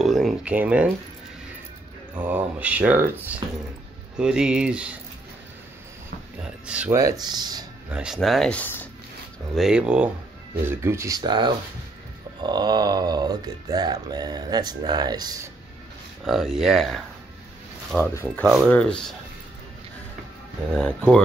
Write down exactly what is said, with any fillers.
Clothing came in. All my shirts and hoodies. Got sweats. Nice, nice. A label. There's a Gucci style. Oh, look at that, man. That's nice. Oh, yeah. All different colors. And of course,